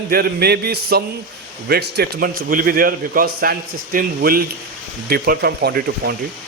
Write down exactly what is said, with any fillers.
There may be some vague statements will be there because sand system will differ from foundry to foundry.